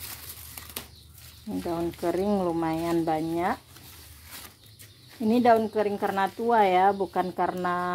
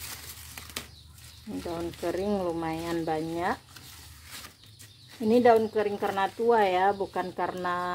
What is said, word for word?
Daun kering lumayan banyak. Ini daun kering karena tua ya, bukan karena